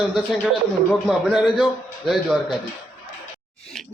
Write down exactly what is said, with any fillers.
દર્શન કર્યા તમે બ્લોગમાં બનાવી રહેજો. જય દ્વારકાધીશ.